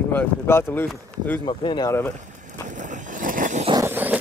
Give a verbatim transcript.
I'm about to lose, lose my pin out of it.